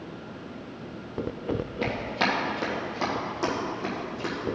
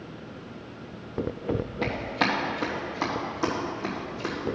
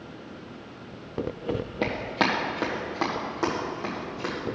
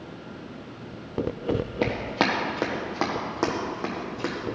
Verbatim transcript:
(no speech)